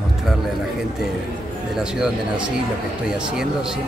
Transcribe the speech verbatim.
Mostrarle a la gente de la ciudad donde nací lo que estoy haciendo, sí.